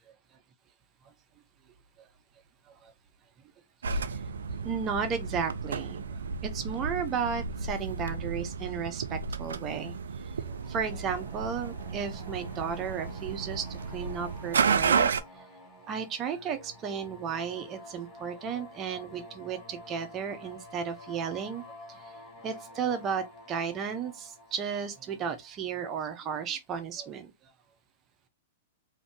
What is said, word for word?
Not exactly. It's more about setting boundaries in a respectful way. For example, if my daughter refuses to clean up her toys, I try to explain why it's important and we do it together instead of yelling. It's still about guidance, just without fear or harsh punishment.